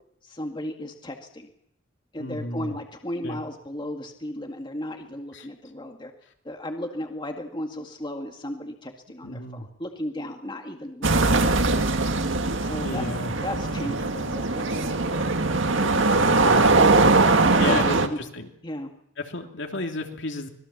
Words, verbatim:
somebody is texting and they're going Mhm. like twenty Yeah. miles below the speed limit and they're not even looking at the road. They're, they're I'm looking at why they're going so slow and it's somebody texting on their phone, Mm. looking down, not even looking at the road. So that's Yeah. that's changed a little bit. That's scary. Yeah, it's Um, interesting. yeah. Definitely definitely these different pieces